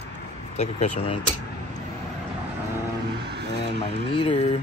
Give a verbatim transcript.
It's like a crescent wrench. Um, and my meter